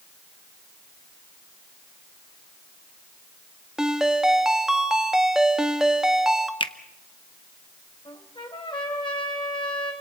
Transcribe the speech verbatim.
(no speech)